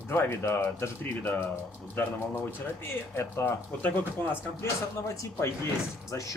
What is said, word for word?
Два вида, даже три вида ударно-волновой терапии. Это вот такой, как у нас, компрессорного типа. Есть за счет